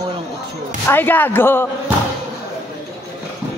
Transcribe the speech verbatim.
Walang utsura. Ay, gago!